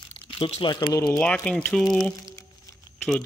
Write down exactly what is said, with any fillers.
Looks like a little locking tool to